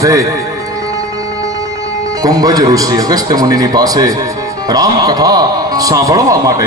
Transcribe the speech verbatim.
કુંભજ ઋષિ અગસ્ત્ય મુનિની પાસે રામ કથા સાંભળવા માટે